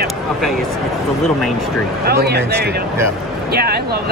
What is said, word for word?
Okay, it's, it's the Little Main Street. The oh, Little yeah, Main there Street. You go. Yeah. Yeah, I love that.